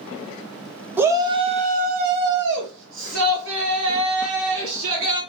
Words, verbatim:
Woo! Selfish! I got